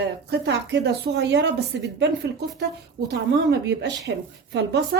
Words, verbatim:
قطع كده صغيره بس بتبان في الكفته وطعمها ما بيبقاش حلو. فالبصل